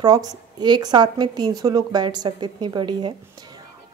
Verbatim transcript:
Approx एक साथ में तीन सौ लोग बैठ सकते, इतनी बड़ी है।